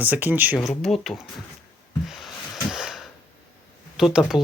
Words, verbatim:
Закінчив роботу. Тут